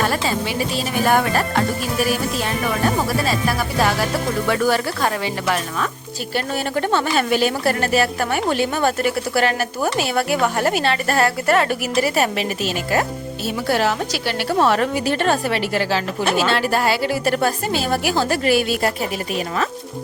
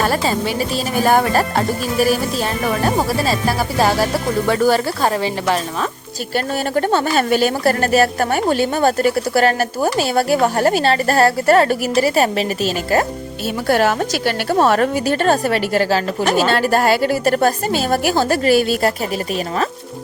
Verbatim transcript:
දාලා තැම්බෙන්න තියෙන වෙලාවටත් අඩු ගින්දරේම තියන්න ඕන. මොකද නැත්නම් අපි දාගත්ත කුඩු බඩු වර්ග කර වෙන්න බලනවා. චිකන් උයනකොට මම හැම වෙලේම කරන දෙයක් තමයි මුලින්ම වතුර එකතු කරන්නේ නැතුව මේ වගේ වහලා විනාඩි දහයක් විතර අඩු ගින්දරේ තැම්බෙන්න තියෙන එක. එහෙම කරාම චිකන් එක මාරුම විදිහට රස වැඩි කරගන්න පුළුවන්. විනාඩි දහයකට විතර පස්සේ මේ වගේ හොඳ ග්‍රේවි එකක් හැදිලා තියෙනවා.